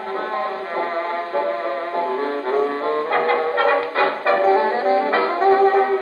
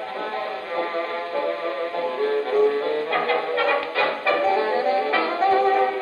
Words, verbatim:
(no speech)